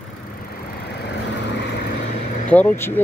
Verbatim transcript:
Короче,